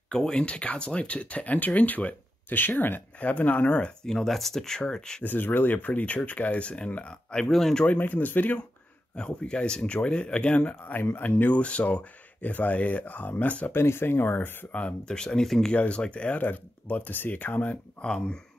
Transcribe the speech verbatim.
go into God's life, to, to enter into it, to share in it, heaven on earth. You know, that's the church. This is really a pretty church, guys. And I really enjoyed making this video. I hope you guys enjoyed it. Again, I'm, I'm new, so if I uh, messed up anything, or if um, there's anything you guys like to add, I'd love to see a comment. Um,